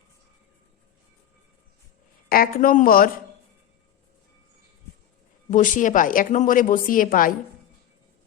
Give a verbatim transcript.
এক নম্বর বসিয়ে পাই এক নম্বরে বসিয়ে পাই